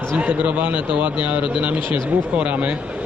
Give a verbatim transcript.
Zintegrowane to ładnie aerodynamicznie z główką ramy.